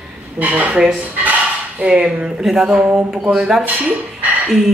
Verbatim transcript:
Entonces eh, le he dado un poco de Dalsi y